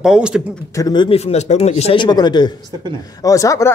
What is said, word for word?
balls to, to remove me from this building. Like you said you were going to do. Step in there. Oh, is that what